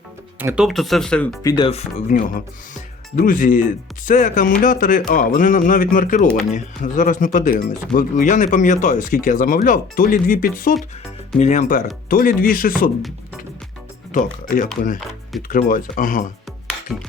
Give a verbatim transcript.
Тобто це все піде в нього. Друзі, це акумулятори, а, вони навіть маркеровані. Зараз ми подивимось. Бо я не пам'ятаю, скільки я замовляв. То лі дві тисячі п'ятсот мАч, то лі дві тисячі шістсот. Так, як вони відкриваються? Ага.